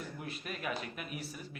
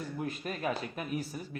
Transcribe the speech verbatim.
bu işte gerçekten iyisiniz.